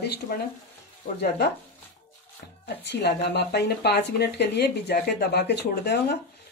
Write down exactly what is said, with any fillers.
स्वादिष्ट बना और ज़्यादा अच्छी लगा। मैं आप इन पाँच मिनट के लिए भिजा के दबा के छोड़ देंगे